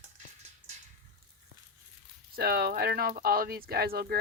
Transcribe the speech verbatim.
So I don't know if all of these guys will grow.